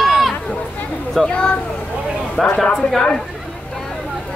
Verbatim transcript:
So, that's dancing, guy?